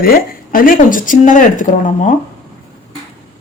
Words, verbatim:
அதுலேயே கொஞ்சம் சின்னதாக எடுத்துக்கிறோம் நம்ம.